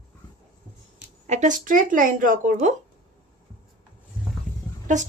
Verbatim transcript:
একটা straight line draw করব। একটা